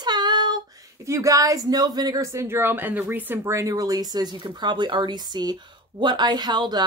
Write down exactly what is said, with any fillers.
towel. If you guys know Vinegar Syndrome and the recent brand new releases, you can probably already see what I held up.